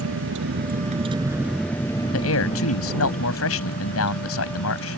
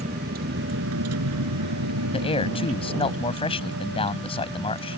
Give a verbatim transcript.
The air, too, smelt more freshly than down beside the marsh.